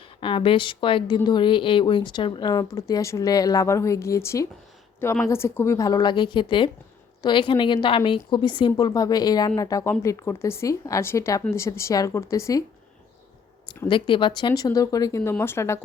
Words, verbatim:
বেশ কয়েকদিন ধরেই এই উইংসটার প্রতি আসলে লাভার হয়ে গিয়েছি। তো আমার কাছে খুবই ভালো লাগে খেতে। তো এখানে কিন্তু আমি খুবই সিম্পলভাবে এই রান্নাটা কমপ্লিট করতেছি আর সেটা আপনাদের সাথে শেয়ার করতেছি। দেখতে পাচ্ছেন সুন্দর করে কিন্তু মশলাটা